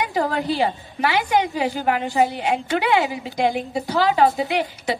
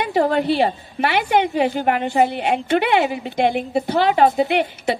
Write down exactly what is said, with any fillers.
Over here. Myself Yashi Bhanushali, and today I will be telling the thought of the day. The